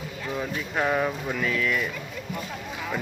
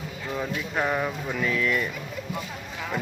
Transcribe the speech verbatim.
สวัสดีครับวันนี้